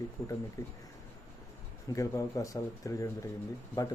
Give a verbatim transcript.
కూటమికి గెలుపు అవకాశాలు తెలియజేయడం జరిగింది. బట్